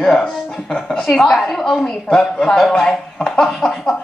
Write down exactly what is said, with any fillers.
Yes. She's got you owe me for that, by the way.